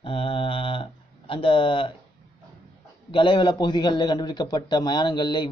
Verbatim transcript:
அந்த கலேவல பகுதிகளில் கண்டுபிடிக்கப்பட்ட மயானங்களில்